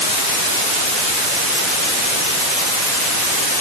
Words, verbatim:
(no speech)